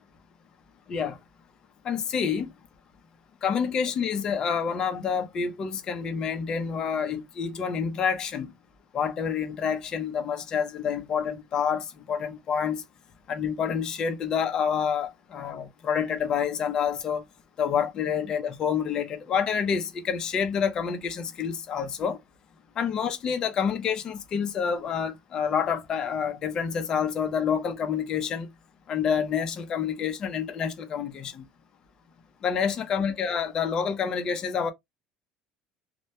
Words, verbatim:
Yeah, and see, communication is uh, one of the peoples can be maintained uh, each each one interaction, whatever interaction the must has the important thoughts, important points, and important share to the uh, uh, product advice and also the work related, home related, whatever it is, you can share the communication skills also. And mostly the communication skills uh, uh, a lot of ti- uh, differences also the local communication and uh, national communication and international communication. The national communica- uh, the local communication is our